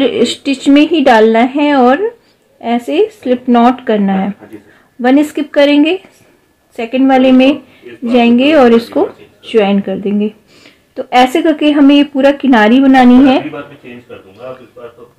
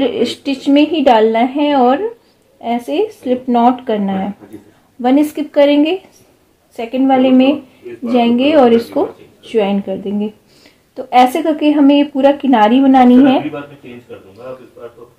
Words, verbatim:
Stitch में ही डालना है और ऐसे स्लिप नॉट करना है। वन स्किप करेंगे, सेकंड वाले में जाएंगे और इसको ज्वाइन कर देंगे। तो ऐसे करके हमें ये पूरा किनारी बनानी है।